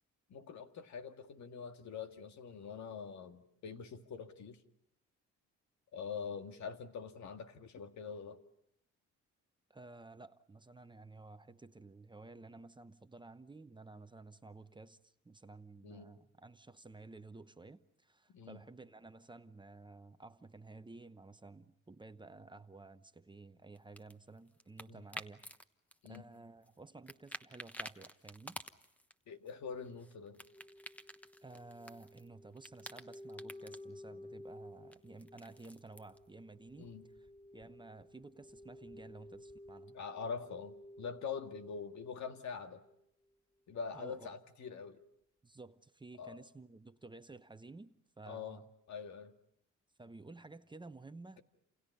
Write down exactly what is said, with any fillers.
ممكن اكتر حاجه بتاخد مني وقت دلوقتي مثلا ان انا بقيت بشوف كوره كتير. آه مش عارف انت مثلا عندك حاجه شبه كده ولا لا؟ آه لا مثلا يعني هو حتة الهواية اللي أنا مثلا بفضلها عندي إن أنا مثلا أسمع بودكاست مثلا. مم. آه أنا الشخص ميال للهدوء شوية، مم. فبحب إن أنا مثلا آه، أقف في مكان هادي مع مثلا كوباية بقى قهوة نسكافيه أي حاجة، مثلا النوتة معايا، مم. آه وأسمع البودكاست الحلوة بتاعتي بقى، فاهمني؟ ايه إيه حوار النوتة ده؟ آه النوتة، بص أنا ساعات بسمع بودكاست مثلا بتبقى يا إما أنا هي متنوعة، يا إما ديني مم. يا إما في بودكاست اسمها فنجان لو أنت تسمع عنها. ع- اعرفها اه، لا بتقعد بيبقوا بيبقوا كام ساعه ده؟ بيبقى عدد اه ساعات كتير قوي. بالظبط، في كان اه اسمه الدكتور ياسر الحزيمي ف... اه ايوه ايوه. فبيقول حاجات كده مهمة،